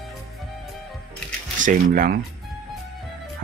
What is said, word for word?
Same lang.